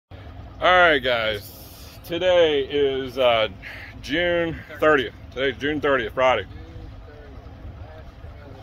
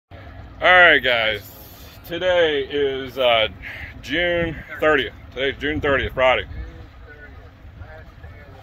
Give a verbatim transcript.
Alright guys, today is uh, June thirtieth. Today's June thirtieth, Friday.